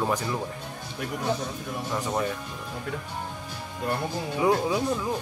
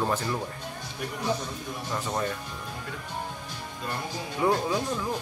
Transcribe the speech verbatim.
Lumasin lu ya? Ikut langsung aja. Langsung aja. Ngopi dah. Udah lama gue. Lu lu lu